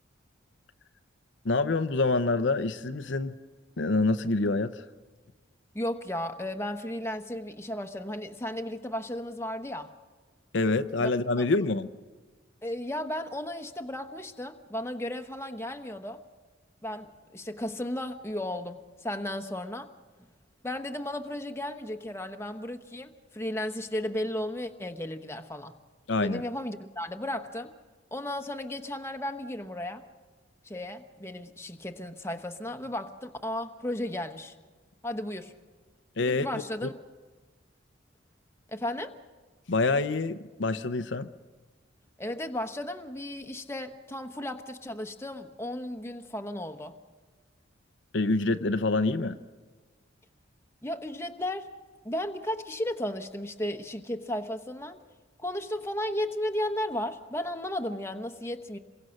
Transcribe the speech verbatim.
Ne yapıyorsun bu zamanlarda? İşsiz misin? N- Nasıl gidiyor hayat? Yok ya e, ben freelancer bir işe başladım. Hani seninle birlikte başladığımız vardı ya. Evet, hala devam ediyor mu? E, ya ben ona işte bırakmıştım. Bana görev falan gelmiyordu. Ben işte Kasım'da üye oldum senden sonra. Ben dedim bana proje gelmeyecek herhalde. Ben bırakayım. Freelance işleri de belli olmuyor ya, gelir gider falan. Dedim Aynen. yapamayacağım herhalde, bıraktım. Ondan sonra geçenlerde ben bir girdim buraya. Şeye, benim şirketin sayfasına ve baktım, aa, proje gelmiş. Hadi buyur. Bir E, başladım. Efendim? bayağı iyi başladıysan. Evet, evet, başladım. Bir işte tam full aktif çalıştığım on gün falan oldu. E, ücretleri falan iyi mi? Ya ücretler, ben birkaç kişiyle tanıştım işte şirket sayfasından. Konuştum falan, yetmiyor diyenler var. Ben anlamadım yani nasıl yetmiyor.